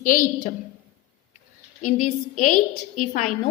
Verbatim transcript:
eight. In this eight, if I know